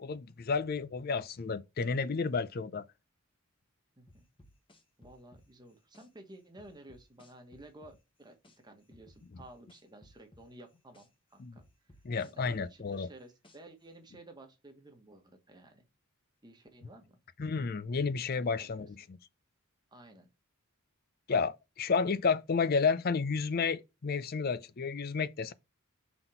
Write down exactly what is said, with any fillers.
O da güzel bir hobi aslında. Denenebilir belki o da. Vallahi güzel olur. Sen peki ne öneriyorsun bana? Hani Lego birazcık hani biliyorsun pahalı bir şey. Ben sürekli onu yapamam kanka. Ya Hani aynen içinde doğru. çerezde yeni bir şeye başlayabilirim bu arada yani. Bir şeyin var mı? Hmm, yeni bir şeye başlamayı Önerisi. düşünüyorsun. Aynen. Ya şu an ilk aklıma gelen hani yüzme mevsimi de açılıyor. Yüzmek desem